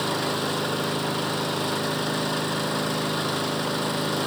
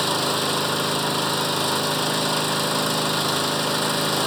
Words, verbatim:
(no speech)